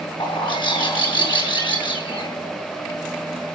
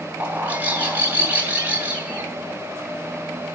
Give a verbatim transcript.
(no speech)